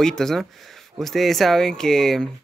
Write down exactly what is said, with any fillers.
¿No? Ustedes saben que